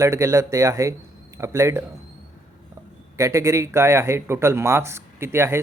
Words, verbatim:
Applied केलं ते आहे. अप्लाइड कॅटेगरी काय आहे, टोटल मार्क्स किती आहे,